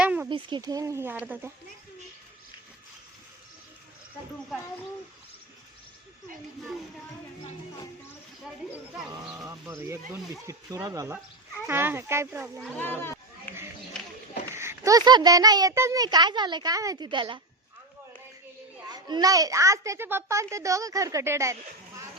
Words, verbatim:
मग बिस्किट हे नाही अर्धा त्या बरं एक दोन बिस्किट चोरा झाला हा काय प्रॉब्लेम नाही तो सध्या नाही येतच नाही काय झालं काय माहिती त्याला नाही आज त्याचे पप्पा आणि ते दोघं खरकटे डायरेक्ट